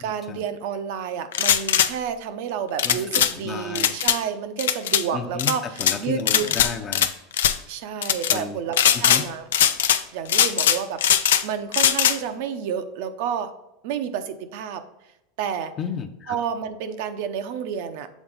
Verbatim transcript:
การเรียนออนไลน์อะมันแค่ทำให้เราแบบมันรู้สึกสดี บาย ใช่ มันแค่สะดวก อือแลฮ้ึ วก็แต่ผลลัพธ์ทยี่ดเรายุได้มา ใช่ แตมั่น ผลลัพธ์ที่ไดอือฮ้ึ มา อย่างที่คุณบอกเลยว่าแบบมันค่อนข้างที่จะไม่เยอะ แล้วก็ไม่มีประสิทธิภาพ แต่อืม พอครับ มันเป็นการเรียนในห้องเรียนน่ะ